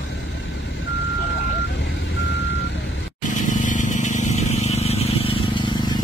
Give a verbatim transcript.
(no speech)